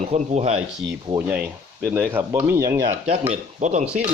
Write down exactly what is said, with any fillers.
คนผู้หายขี่โผใหญ่เป็นไรครับบ่มีหยังยากจักเม็ดบ่ต้องซี